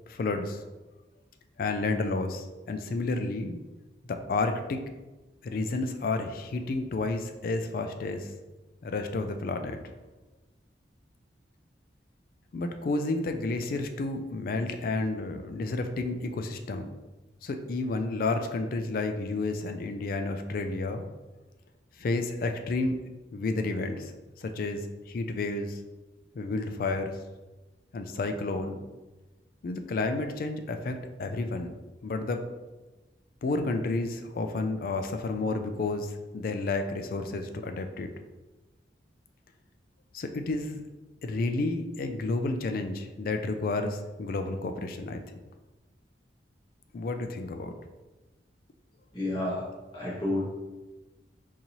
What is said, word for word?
floods and land loss. And similarly, the Arctic regions are heating twice as fast as rest of the planet, but causing the glaciers to melt and uh, disrupting ecosystem. So even large countries like U S and India and Australia face extreme weather events such as heat waves, wildfires, and cyclone. The climate change affect everyone, but the poor countries often uh, suffer more because they lack resources to adapt it. So it is really a global challenge that requires global cooperation, I think. What do you think about? Yeah, I told